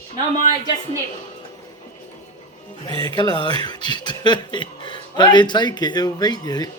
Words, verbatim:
No more, just snip. Mick, hello. What are you doing? Don't you take it, it'll beat you.